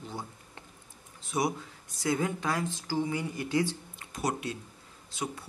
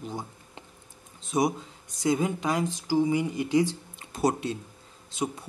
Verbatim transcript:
one. So seven times two mean it is fourteen. So